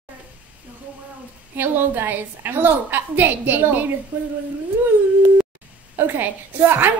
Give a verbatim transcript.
The whole world. Hello, guys. I'm Hello. Uh, day, day, Hello. Day. Okay, so I'm